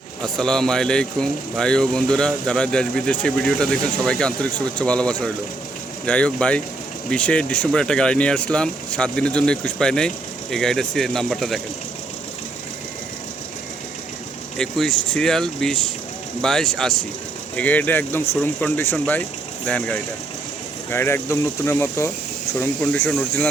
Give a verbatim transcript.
আসসালামু আলাইকুম ভাই ও বন্ধুরা, যারা দেশ বিদেশে ভিডিওটা দেখছেন সবাইকে আন্তরিক শুভেচ্ছা ভালোবাসা রইল। যাই হোক ভাই, বিশে ডিসেম্বর একটা গাড়ি নিয়ে আসলাম, সাত দিনের জন্য একুশ পাই নেই। এই গাড়িটার নাম্বারটা দেখেন, একুশ সিরিয়াল বিশ বাইশ আশি। এই গাড়িটা একদম শোরুম কন্ডিশন ভাই, দেখেন গাড়িটা গাড়িটা একদম নতুনের মতো শোরুম কন্ডিশন, অরিজিনাল